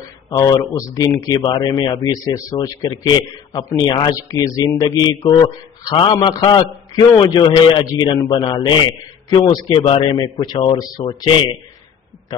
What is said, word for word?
और उस दिन के बारे में अभी से सोच करके अपनी आज की जिंदगी को खामखा क्यों जो है अजीरन बना लें, क्यों उसके बारे में कुछ और सोचें।